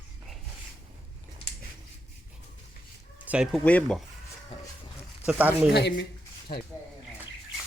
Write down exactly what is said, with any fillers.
ใส่พวกเวฟบ่สตาร์ทมือใช่